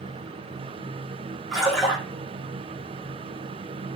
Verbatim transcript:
(no speech)